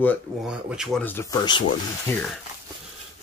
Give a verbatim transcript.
What one? Which one is the first one here?